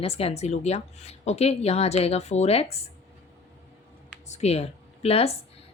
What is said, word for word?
Minus cancel हो गया। Okay, यहाँ आ जाएगा फोर एक्स स्क्वेयर प्लस